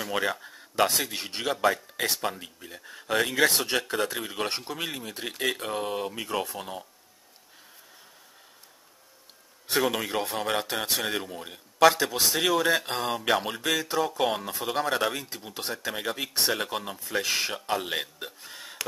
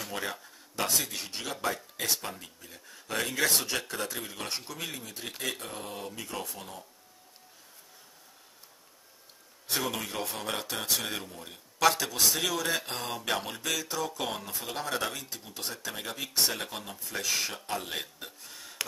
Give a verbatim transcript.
memoria da sedici giga espandibile, eh, ingresso jack da tre virgola cinque millimetri e eh, microfono, secondo microfono per attenuazione dei rumori. Parte posteriore eh, abbiamo il vetro con fotocamera da venti virgola sette megapixel con flash a led.